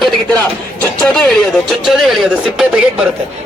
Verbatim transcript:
ತೆಗಿತೀರಾ? ಚುಚ್ಚೋದು ಎಳೆಯೋದು, ಚುಚ್ಚೋದು ಎಳೆಯೋದು, ಸಿಪ್ಪೆ ತೆಗೆಯಕ್ ಬರುತ್ತೆ.